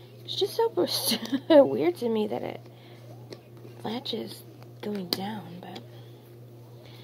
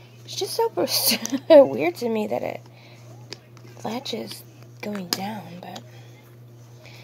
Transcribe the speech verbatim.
It's just so weird to me that it latches going down, but